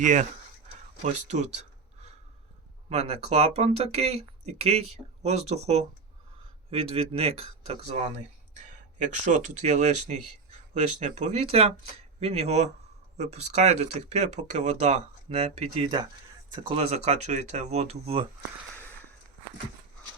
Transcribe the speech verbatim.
Є ось тут у мене клапан такий, який воздуховідвідник так званий. Якщо тут є лишній, лишнє повітря, він його випускає до тих пір, поки вода не підійде. Це коли закачуєте воду в